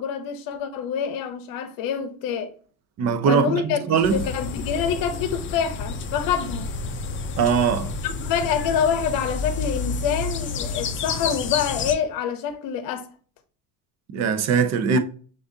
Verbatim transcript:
الجرة دي الشجر واقع ومش عارفه ايه وبتاع. مهجورة فالمهم خالص كانت في خالص. كانت في الجنينه دي كانت في تفاحه فخدها. اه. فجأة كده واحد على شكل انسان اتسحر وبقى ايه على شكل اسد. يا ساتر، ايه